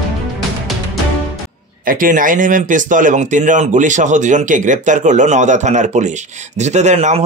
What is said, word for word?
একটি nine M M pistol এবং তিন রাউন্ড গুলি সহ দুজনকে গ্রেপ্তার করল নওদা থানার পুলিশ। ধৃতদের নাম